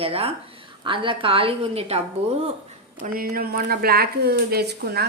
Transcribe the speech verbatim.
కదా అందులో ఖాళీగా ఉంది టబ్బు. నేను మొన్న బ్లాక్ తెచ్చుకున్నా